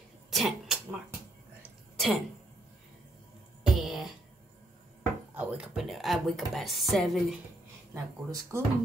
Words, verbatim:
ten. Mark. ten. And I wake up in there. I wake up at seven and I go to school.